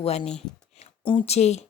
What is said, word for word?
हुआ ने ऊंचे